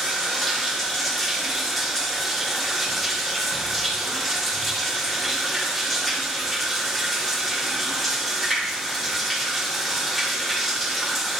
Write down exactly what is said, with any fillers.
(no speech)